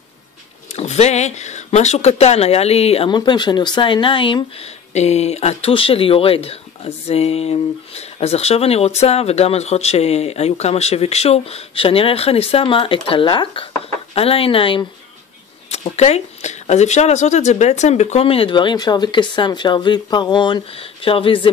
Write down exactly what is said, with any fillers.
ומשהו קטן, היה לי המון פעמים שאני עושה עיניים, הטוש שלי יורד. אז, אז עכשיו אני רוצה, וגם אני חושבת שהיו כמה שביקשו, שאני אראה איך אני שמה את הלק על העיניים. אוקיי? אז אפשר לעשות את זה בעצם בכל מיני דברים, אפשר להביא קסם, אפשר להביא פרון, אפשר להביא איזה